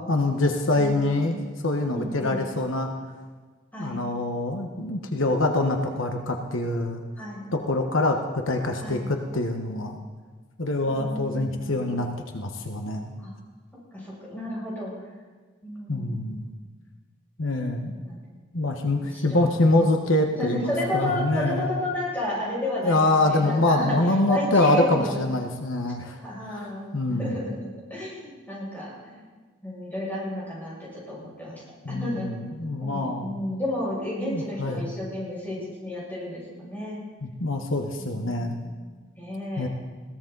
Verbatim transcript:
あの実際にそういうのを受けられそうな、はい、あの企業がどんなとこあるかっていうところから具体化していくっていうのは、それは当然必要になってきますよね。あ、そっかそっか、なるほど。うん、ええ、まあひもひも付けって言いますからね。それほどなんかあれではないですね。ああ、でもまあものによってはあるかもしれないですね。ああ、うん、なんか、うん、いろいろあるのかなってちょっと思ってました。うん、うんまあ、うん、でもげ現地の人はい、が一生懸命誠実にやってるんですもんね。まあそうですよね。ええ。